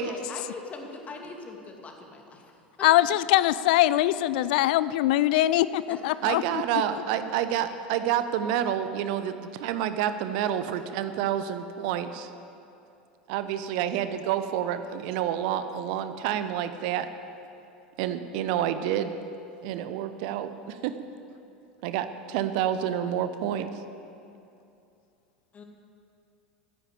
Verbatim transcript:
I need some, I need some good luck in my life. I was just gonna say, Lisa, does that help your mood any? I got, uh, I, I got, I got the medal. You know, the, the time I got the medal for ten thousand points. Obviously, I had to go for it. You know, a long, a long time like that, and you know, I did, and it worked out. I got ten thousand or more points.